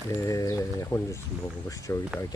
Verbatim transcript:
えー、本日もご視聴いただき